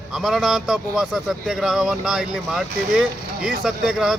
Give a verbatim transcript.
ಅಮರನಾಥ ಉಪವಾಸ ಸತ್ಯಾಗ್ರಹವನ್ನು ಇಲ್ಲಿ ಮಾಡ್ತೀವಿ. ಈ ಸತ್ಯಾಗ್ರಹದ